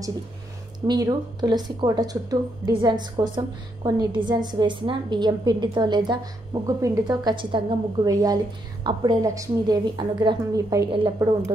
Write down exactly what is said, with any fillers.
మంచిది. మీరు తులసి కోట చుట్టూ డిజైన్స్ కోసం కొన్ని డిజైన్స్ వేసిన బియ్యం పిండితో లేదా ముగ్గు పిండితో ఖచ్చితంగా ముగ్గు వేయాలి. అప్పుడే లక్ష్మీదేవి అనుగ్రహం మీపై ఎల్లప్పుడూ ఉంటుంది.